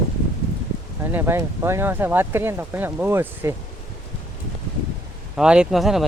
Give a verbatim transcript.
અને ભાઈ પૈણો છે વાત કરીએ ને તો પૈણો બહુ જ છે આ રીતનો છે ને ભાઈ